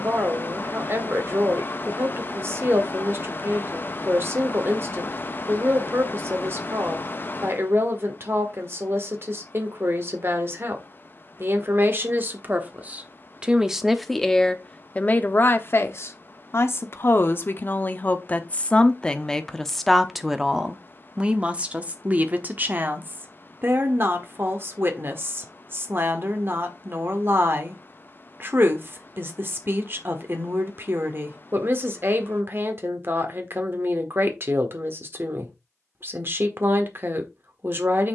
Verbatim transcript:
Borrowing, however adroit, he hoped to conceal from Mister Peyton, for a single instant, the real purpose of his call, by irrelevant talk and solicitous inquiries about his health. The information is superfluous. Toomey sniffed the air and made a wry face. I suppose we can only hope that something may put a stop to it all. We must just leave it to chance. Bear not false witness, slander not nor lie. Truth is the speech of inward purity. What Missus Abram Panton thought had come to mean a great deal to Missus Toomey, since Sheep-lined Coat was riding